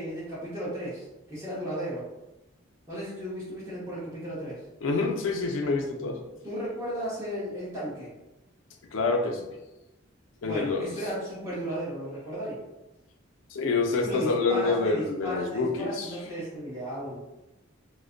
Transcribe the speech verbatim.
del capítulo tres, que es el aturadero. No sé si tú estuviste por el capítulo tres. Uh-huh. Sí, sí, sí, me he visto todo. ¿Tú recuerdas el, el tanque? Claro que sí. Bueno, los... eso era súper duradero, ¿lo recordáis? Sí, o sea, estás hablando de, de los bookies.